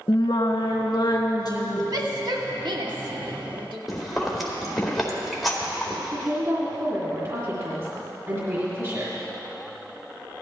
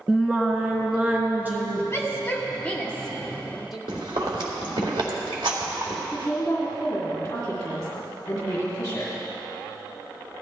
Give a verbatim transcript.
Manji. Mister Venus. He came by a portal in our talking place and greeted Fisher.